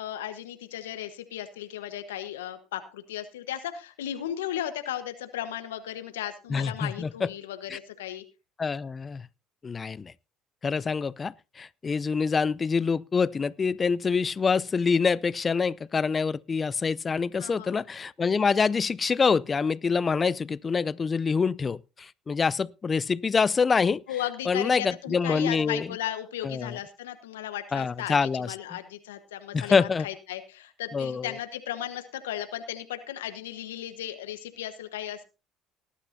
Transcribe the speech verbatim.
अ, आजीनी तिच्या ज्या रेसिपी असतील किंवा ज्या काही अ, पाककृती असतील, त्या असं लिहून ठेवल्या होत्या का हो त्याचं प्रमाण वगैरे म्हणजे आज तुम्हाला माहीत होईल वगैरे असं काही? अ, नाही, नाही. खरं सांगू का? ही जुनी जाणती जी लोकं होती ना, ती त्यांचा विश्वास लिहिण्यापेक्षा नाही का करण्यावरती असायचं आणि कसं होतं ना, हां. म्हणजे माझी आजी शिक्षिका होती. आम्ही तिला म्हणायचो, की "तू नाही का तुझं लिहून ठेव." म्हणजे असं रेसिपीचं असं नाही, हो, अगदी पण कारण नाही की का आता तुझे तुम्ही काही आज म्हणी बायकोला उपयोगी झालं हं, असतं ना, तुम्हाला वाटलं असतं हां, आजीची झालं मला असतं. आजीचा हातचा मसाले भात खायचा आहे. तर ती हो. त्यांना ते प्रमाण नसतं कळलं, पण त्यांनी पटकन आजीने लिहिलेली जे रेसिपी असेल, काही असेल